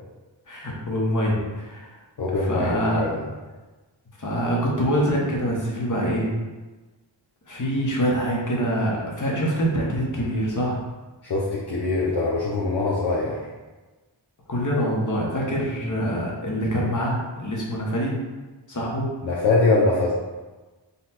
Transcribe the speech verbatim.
وبميه. ف وبميه. فكنت بقول زيك كده، بس في بقى ايه، في شويه حاجات كده. ف- شفت انت اكيد الكبير صح؟ شفت الكبير ده، انا بشوفه من وانا صغير. كلنا والله فاكر. آه، اللي كان معاه اللي اسمه نفادي صاحبه. نفادي ولا فز؟